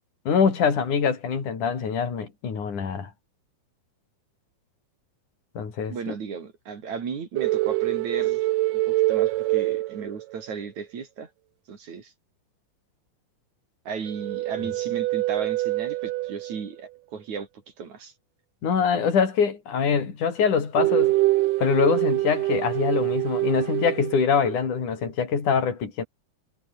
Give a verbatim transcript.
Muchas amigas que han intentado enseñarme y no nada. Entonces, Bueno, sí. digamos, a, a mí me tocó aprender un poquito más porque me gusta salir de fiesta. Entonces, ahí a mí sí me intentaba enseñar y pues yo sí cogía un poquito más. No, dale, o sea, es que, a ver, yo hacía los pasos, pero luego sentía que hacía lo mismo y no sentía que estuviera bailando, sino sentía que estaba repitiendo.